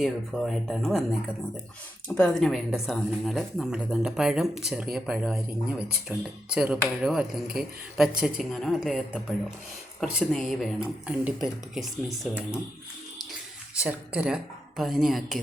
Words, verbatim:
വിഭവമായിട്ടാണ് വന്നേക്കുന്നത്. അപ്പോൾ അതിന് വേണ്ട സാധനങ്ങൾ നമ്മളിതുണ്ട്. പഴം, ചെറിയ പഴം അരിഞ്ഞ് വെച്ചിട്ടുണ്ട്. ചെറുപഴമോ അല്ലെങ്കിൽ പച്ചച്ചിങ്ങനോ അല്ലെങ്കിൽ ഏത്തപ്പഴമോ. കുറച്ച് നെയ്യ് വേണം, അണ്ടിപ്പരിപ്പ് കിസ്മിസ് വേണം, ശർക്കര പാനിയാക്കി